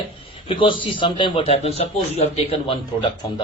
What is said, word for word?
Because see, sometimes what happens, suppose you have taken one product from the